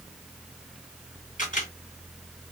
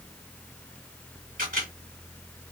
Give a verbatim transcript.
(no speech)